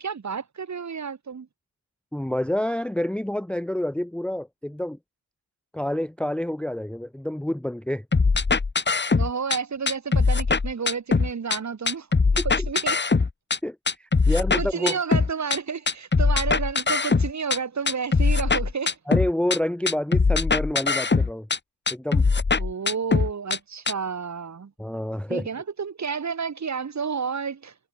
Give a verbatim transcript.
क्या बात कर रहे हो यार तुम। मजा यार, गर्मी बहुत भयंकर हो जाती है, पूरा एकदम काले काले होके आ जाएंगे, एकदम भूत बन के। ओहो, ऐसे तो जैसे पता नहीं कितने गोरे चिकने इंसान हो तुम। कुछ नहीं, यार कुछ मतलब वो, नहीं होगा तुम्हारे तुम्हारे रंग को कुछ नहीं होगा, तुम वैसे ही रहोगे। अरे वो रंग की बात नहीं, सनबर्न वाली बात कर रहा हूँ एकदम। ओ अच्छा, हाँ। ठीक है ना, तो तुम कह देना कि आई एम सो हॉट।